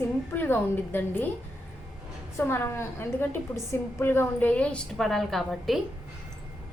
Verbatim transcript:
సింపుల్గా ఉండిద్దండి. సో మనం ఎందుకంటే ఇప్పుడు సింపుల్గా ఉండేవే ఇష్టపడాలి కాబట్టి